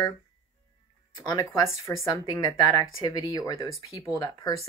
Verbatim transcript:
on a quest for something that that activity or those people, that person